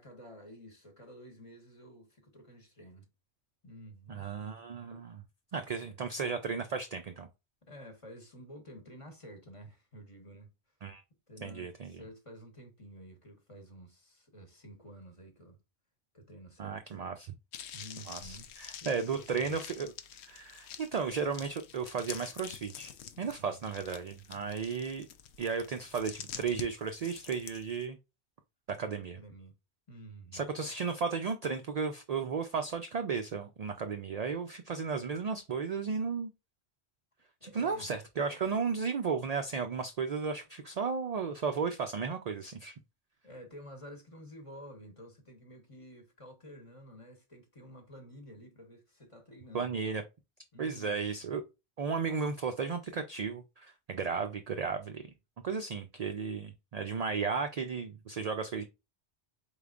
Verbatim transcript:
Cada, isso, a cada dois meses eu fico trocando de treino. Uhum. Ah, ah, porque, então você já treina faz tempo, então. É, faz um bom tempo. Treinar certo, né? Eu digo, né? Hum, entendi, Treinar entendi. certo faz um tempinho aí. Eu creio que faz uns eh, cinco anos aí que eu, que eu treino Ah, que certo. massa. Que massa. Uhum. É, do treino, eu, fi- eu- então, geralmente eu, eu fazia mais CrossFit. Ainda faço, na verdade. Aí, e aí eu tento fazer, tipo, três dias de CrossFit, três dias de da academia. Academia. Só que eu Uhum. tô sentindo falta de um treino, porque eu, eu vou e faço só de cabeça um na academia. Aí eu fico fazendo as mesmas coisas e não. Tipo, não é o É, certo, porque eu acho que eu não desenvolvo, né? Assim, algumas coisas eu acho que eu fico só, só vou e faço a mesma coisa, assim. é, tem umas áreas que não desenvolve, então você tem que meio que ficar alternando, né? Você tem que ter uma planilha ali pra ver que você tá treinando. Planilha. Pois é, Uhum. isso. Eu- um amigo meu me falou até de um aplicativo, é Grave, Gravely, uma coisa assim, que ele é de uma I A que ele, você joga as coisas,